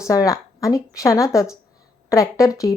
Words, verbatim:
कोसळला आणि क्षणातच ट्रॅक्टरची